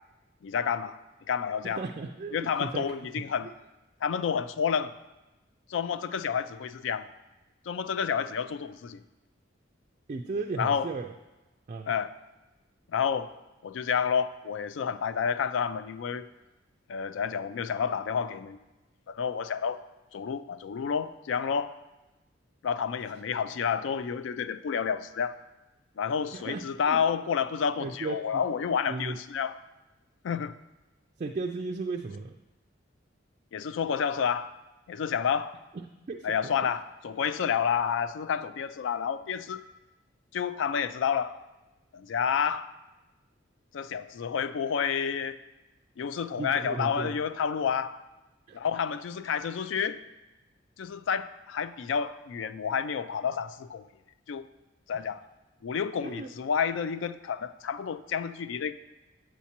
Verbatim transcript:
你在干嘛？你干嘛要这样？因为他们都已经很，他们都很错愣，周末这个小孩子会是这样，周末这个小孩子要做这种事情。诶，这是然后，嗯、呃，然后我就这样咯，我也是很呆呆的看着他们，因为，呃，怎样讲，我没有想到打电话给你们，然后我想到走路啊走路咯，这样咯，然后他们也很没好气啦，就有点点不了了之这样，然后谁知道过了不知道多久，然后我又玩了第二次这样。所以第二次又是为什么？也是错过校车啊，也是想到，哎呀算了，走过一次了啦，试试看走第二次啦，然后第二次就他们也知道了，等下这小子会不会又是同样一条道又套路啊？然后他们就是开车出去，就是在还比较远，我还没有跑到三四公里，就怎样讲五六公里之外的一个可能差不多这样的距离的。